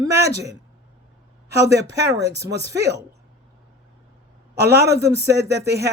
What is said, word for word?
Imagine how their parents must feel. A lot of them said that they had